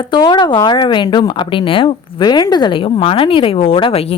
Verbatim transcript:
தோட வாழ வேண்டும் அப்படின்னு வேண்டுதலையும் மனநிறைவோட வையுங்க.